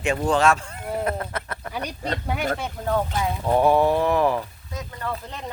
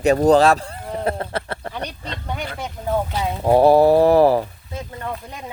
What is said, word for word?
เตี๋ยวบัวครับเอออันนี้ปิดไม่ให้เป็ดมันออกไปอ๋อเป็ดมันออกไปเล่น